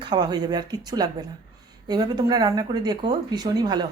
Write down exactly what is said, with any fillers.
খাওয়া হয়ে যাবে, আর কিচ্ছু লাগবে না। এভাবে তোমরা রান্না করে দেখো, ভীষণই ভালো।